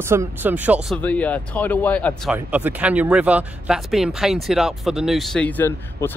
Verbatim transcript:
Some some shots of the uh, tidal wave, uh, sorry, of the Canyon River. That's being painted up for the new season. We'll